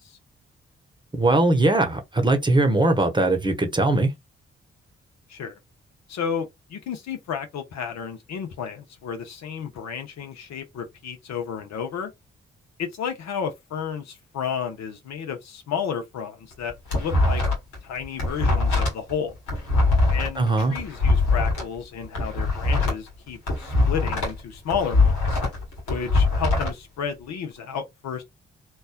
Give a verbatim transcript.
Well, yeah, I'd like to hear more about that if you could tell me. Sure. So you can see fractal patterns in plants where the same branching shape repeats over and over. It's like how a fern's frond is made of smaller fronds that look like tiny versions of the whole. And Uh-huh. trees use fractals in how their branches keep splitting into smaller ones, which help them spread leaves out for